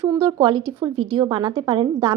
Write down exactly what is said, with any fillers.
সুন্দর কোয়ালিটিফুল ভিডিও বানাতে পারেন।